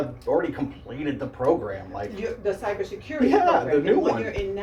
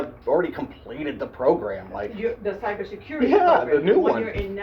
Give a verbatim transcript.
already completed the program. Like you, the cybersecurity yeah, program, the new the one, one you're in now.